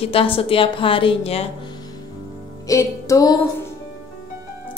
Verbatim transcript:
kita setiap harinya itu